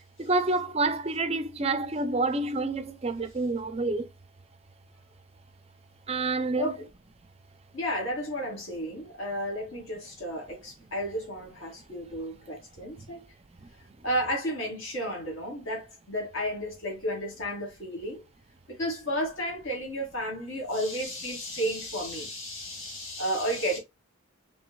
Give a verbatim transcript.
Because your first period is just your body showing it's developing normally. And Okay. Yeah, that is what I'm saying. Uh, let me just, uh, exp- I just want to ask you two questions. Like, uh, as you mentioned, you know, that's that I understand, like you understand the feeling, because first time telling your family always feels strange for me. Uh, are you getting?